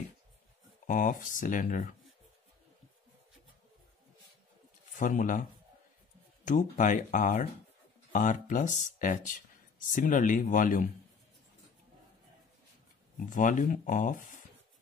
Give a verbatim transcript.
of cylinder. Formula two pi r r plus h. Similarly, volume volume of